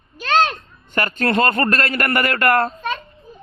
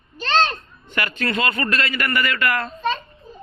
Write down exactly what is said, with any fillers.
Searching for food കഴിഞ്ഞിട്ട് എന്താ ചേട്ടാ?